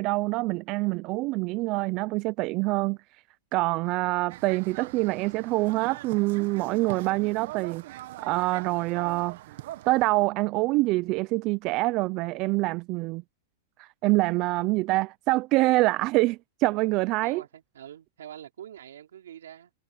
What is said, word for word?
đâu đó mình ăn, mình uống, mình nghỉ ngơi nó vẫn sẽ tiện hơn. Còn à, tiền thì tất nhiên là em sẽ thu hết, ừm, mỗi người bao nhiêu đó tiền. Ờ, rồi ờ, tới đâu ăn uống gì thì em sẽ chi trả, rồi về em làm em làm ờ, cái gì ta, sao kê lại cho mọi người thấy. theo, ừ, theo anh là cuối ngày em cứ ghi ra